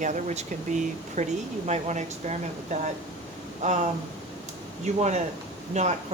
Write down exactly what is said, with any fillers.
together, which can be pretty. You might want to experiment with that. Um, you want to not